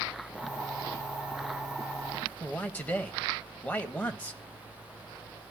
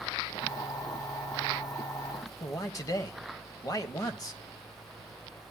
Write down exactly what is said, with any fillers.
Why today? Why at once?